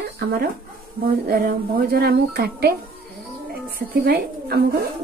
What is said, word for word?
आमर बहुत बहुत जोर आमको काटे से आमको